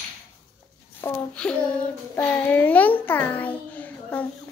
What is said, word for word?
Happy Valentine.